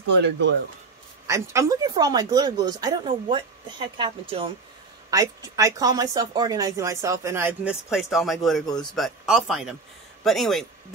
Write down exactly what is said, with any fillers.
glitter glue. I'm, I'm looking for all my glitter glues. I don't know what the heck happened to them. I, I call myself organizing myself, and I've misplaced all my glitter glues, but I'll find them. But anyway,